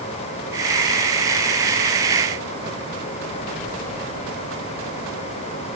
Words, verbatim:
(no speech)